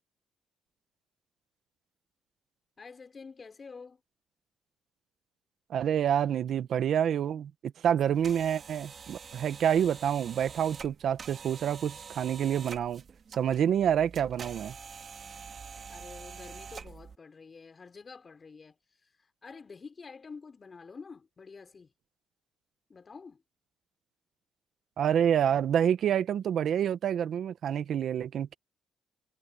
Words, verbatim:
हाय सचिन, कैसे हो? अरे यार निधि, बढ़िया ही हूँ। इतना गर्मी में है है क्या ही बताऊं। बैठा हूँ चुपचाप से, सोच रहा कुछ खाने के लिए बनाऊं। समझ ही नहीं आ रहा है क्या बनाऊं मैं। अरे गर्मी तो बहुत पड़ रही है, हर जगह पड़ रही है। अरे दही की आइटम कुछ बना लो ना, बढ़िया सी। बताऊं? अरे यार, दही की आइटम तो बढ़िया ही होता है गर्मी में खाने के लिए, लेकिन